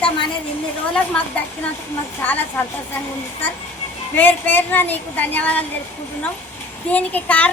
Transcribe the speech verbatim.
అనేది ఇన్ని రోజులకు మాకు దక్కినందుకు మాకు చాలా సంతోషంగా ఉంది సార్. పేరు పేరున నీకు ధన్యవాదాలు తెలుసుకుంటున్నాం. దీనికి కారణం